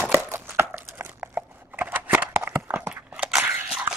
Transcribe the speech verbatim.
(no speech)